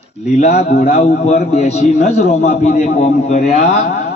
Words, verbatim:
લીલા ઘોડા ઉપર બેસીને જ રોમાપીરે કોમ કર્યા